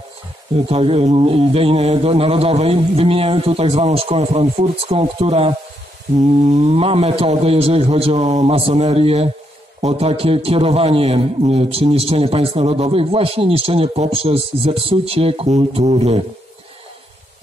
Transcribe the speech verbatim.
tak, idejne narodowej. Wymieniałem tu tak zwaną szkołę frankfurcką, która ma metodę, jeżeli chodzi o masonerię, o takie kierowanie czy niszczenie państw narodowych, właśnie niszczenie poprzez zepsucie kultury.